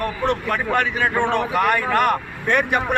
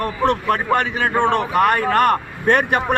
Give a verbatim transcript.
ఇప్పుడు పరిపాలించినటువంటి ఒక ఆయన పేరు చెప్పలేదు.